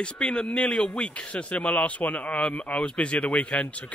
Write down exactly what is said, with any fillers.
It's been nearly a week since I did my last one. Um, I was busy at the weekend, so